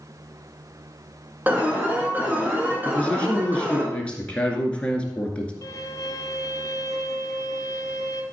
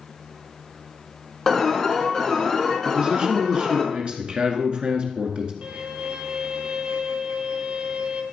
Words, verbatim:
The position of the ship makes the casual transport that's